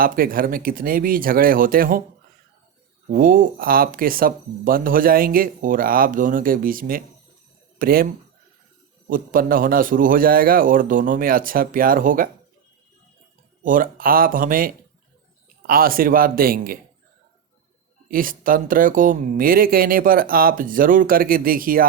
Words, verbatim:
आपके घर में कितने भी झगड़े होते हों वो आपके सब बंद हो जाएंगे और आप दोनों के बीच में प्रेम उत्पन्न होना शुरू हो जाएगा और दोनों में अच्छा प्यार होगा और आप हमें आशीर्वाद देंगे। इस तंत्र को मेरे कहने पर आप ज़रूर करके देखिए।